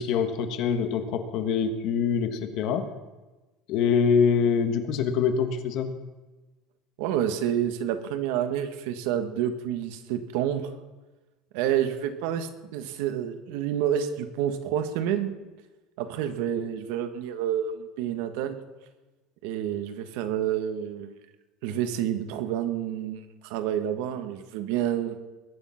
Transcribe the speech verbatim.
qui est entretien de ton propre véhicule, et cetera. Et du coup, ça fait combien de temps que tu fais ça? Ouais, ouais, c'est c'est la première année, je fais ça depuis septembre. Et je vais pas rester, c'est- il me reste, je pense, trois semaines. Après, je vais, je vais revenir euh, à mon pays natal et je vais faire, euh, je vais essayer de trouver un travail là-bas. Je veux bien